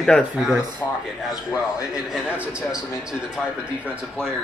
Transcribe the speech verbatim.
It does for you guys. Out of pocket as well, and, and, and that's a testament to the type of defensive player